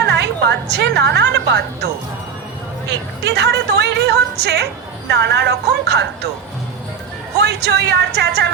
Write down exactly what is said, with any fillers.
বাজছে নানান বাদ্য, একটি ধারে তৈরি হচ্ছে নানা রকম খাদ্য। হইচই আর চেঁচামেচি